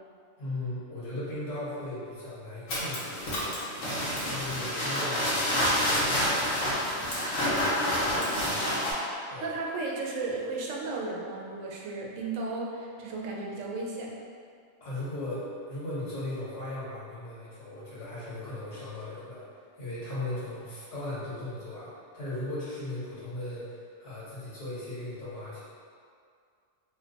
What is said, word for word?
嗯，我觉得冰刀会比较难以控制。那它会就是会伤到人吗？如果是冰刀这种感觉比较危险。啊，如果如果你做那种花样滑冰的那种，我觉得还是有可能会伤到人的，因为他们那种高难度动作啊。但是如果只是你普通的呃自己做一些运动啊，